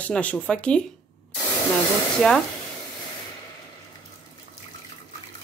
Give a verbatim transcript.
نشوف كي نادوتيا